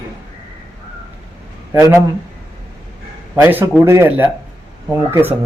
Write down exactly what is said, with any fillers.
കാരണം വയസ്സ് കൂടുകയല്ല മമ്മൂക്കയെ സംബന്ധിച്ച്.